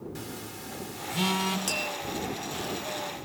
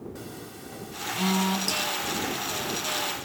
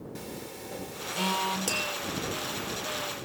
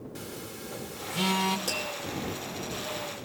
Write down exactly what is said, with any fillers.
(no speech)